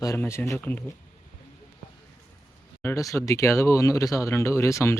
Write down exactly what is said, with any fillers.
പരമശിവൻ്റെ ഒക്കെ ഉണ്ട്. ഇവിടെ ശ്രദ്ധിക്കാതെ പോകുന്ന ഒരു സാധനമുണ്ട്, ഒരു സംശയം